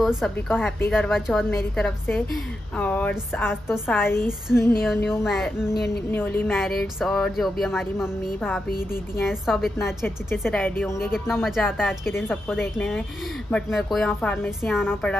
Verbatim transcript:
तो सभी को हैप्पी करवा चौथ मेरी तरफ से। और आज तो सारी न्यू न्यू न्यूली मैरिड्स और जो भी हमारी मम्मी भाभी दीदी हैं सब इतना अच्छे अच्छे से रेडी होंगे। कितना मज़ा आता है आज के दिन सबको देखने में। बट मेरे को यहाँ फार्मेसी आना पड़ा